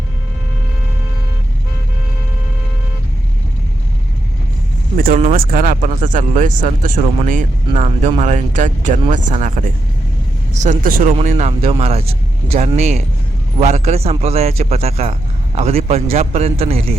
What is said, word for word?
मित्रांनो नमस्कार. आपण आता चाललो आहे संत शिरोमणी नामदेव महाराजांच्या जन्मस्थानाकडे. संत शिरोमणी नामदेव महाराज ज्यांनी वारकरी संप्रदायाची पताका अगदी पंजाबपर्यंत नेली,